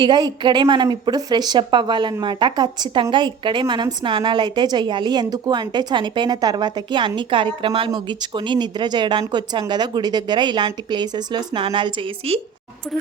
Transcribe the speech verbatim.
ఇక ఇక్కడే మనం ఇప్పుడు ఫ్రెష్ అప్ అవ్వాలన్నమాట. ఖచ్చితంగా ఇక్కడే మనం స్నానాలు అయితే చేయాలి. ఎందుకు అంటే చనిపోయిన తర్వాతకి అన్ని కార్యక్రమాలు ముగించుకొని నిద్ర చేయడానికి వచ్చాం కదా గుడి దగ్గర, ఇలాంటి ప్లేసెస్లో స్నానాలు చేసి అప్పుడు